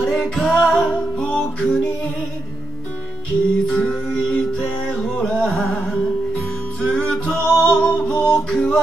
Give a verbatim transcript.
誰か僕に気づいてほらずっと僕は